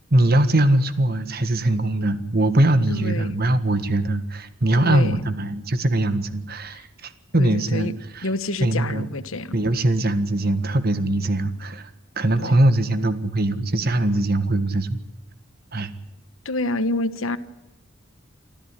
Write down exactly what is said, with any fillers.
你要这样做才是成功的，我不要你觉得，对我要我觉得，你要按我的对来，就这个样子。特别是对对对，尤其是家对那个，人会这样。对，尤其是家人之间特别容易这样，可能朋友对之间都不会有，就家人之间会有这种。哎，对啊，因为家